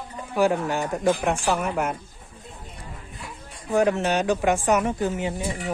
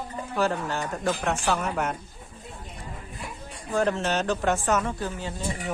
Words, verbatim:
vừa đầm nở đục ra xong các bạn vừa đầm nở đục ra xong nó cứ miền